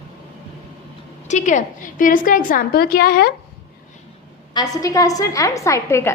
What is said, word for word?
ठीक है, फिर इसका एग्जाम्पल क्या है, एसिटिक एसिड एंड साइट्रिक